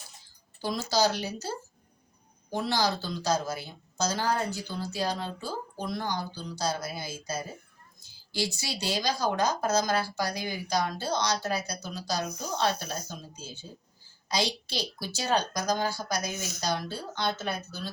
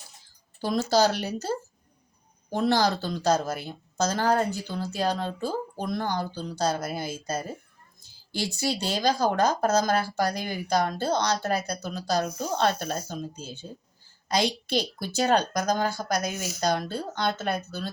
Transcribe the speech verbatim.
தொண்ணூத்தாறுலேருந்து ஒன்று ஆறு தொண்ணூத்தாறு வரையும், பதினாறு அஞ்சு தொண்ணூற்றி ஆறு டு ஒன்று ஆறு தொண்ணூத்தாறு வரையும் வகித்தார். எச் டி தேவகவுடா பிரதமராக பதவி வகித்த ஆண்டு ஆயிரத்தி தொள்ளாயிரத்தி தொண்ணூத்தாறு டு ஆயிரத்தி தொள்ளாயிரத்தி தொண்ணூற்றி ஏழு. ஐ கே குஜரால் பிரதமராக பதவி வகித்த ஆண்டு ஆயிரத்தி தொள்ளாயிரத்தி தொண்ணூற்றி